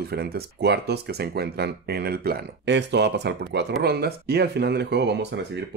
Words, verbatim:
diferentes cuartos que se encuentran en el plano. Esto va a pasar por cuatro rondas y al final del juego vamos a recibir